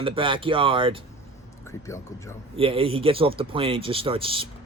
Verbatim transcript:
in the backyard. Creepy Uncle Joe. Yeah, he gets off the plane and just starts